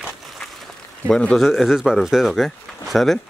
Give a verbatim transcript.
Bueno, entonces ese es para usted, ¿ok? ¿Sale?